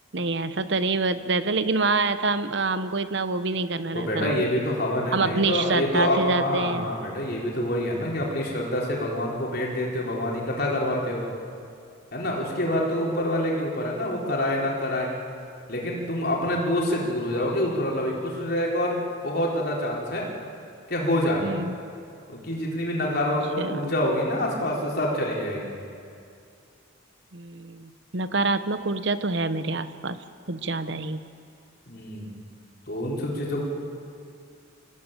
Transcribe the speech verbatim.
नहीं ऐसा तो नहीं रहता, लेकिन वहाँ ऐसा हम, हमको इतना वो भी नहीं करना तो रहता बेटा ना। ये भी तो हवन है, हम नहीं अपनी तो ये तो श्रद्धा से आप जाते हाँ हैं। हाँ बेटा, ये भी तो वही है ना कि अपनी श्रद्धा से भगवान को भेंट देते हो, भगवान की कथा करवाते हो, है ना। उसके बाद तो ऊपर वाले के ऊपर है ना, वो कराए ना कराए। लेकिन तुम अपने दोस्त से दूर हो जाओगे, ऊपर वाला भी खुश हो जाएगा, और बहुत ज्यादा चांस है कि हो जाएगा। हम्म। उनकी जितनी भी नकारात्मक अच्छा। ऊर्जा होगी ना आसपास से, सब चली जाएगी। हम्म, नकारात्मक ऊर्जा तो है मेरे आसपास कुछ ज्यादा ही। हम्म। तो उन सब चीजों